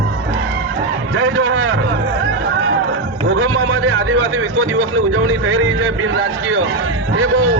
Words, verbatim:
જય જોહાર. ભોગંબામાં જે આદિવાસી વિશ્વ દિવસની ઉજવણી થઈ રહી છે બિન રાજકીય, એ બહુ